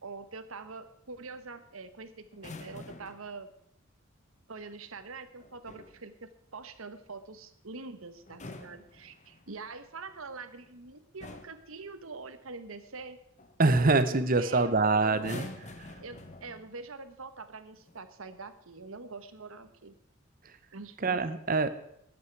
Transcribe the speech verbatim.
ontem eu tava curiosa, é, coincidentemente, né? Ontem eu tava olhando no Instagram, e tem um fotógrafo que ele fica postando fotos lindas da cidade. E aí, só naquela lagriminha no cantinho do olho querendo descer, Sentia eu, saudade. eu, é, eu não vejo a hora de voltar pra minha cidade, sair daqui. Eu não gosto de morar aqui. Acho que Cara, é,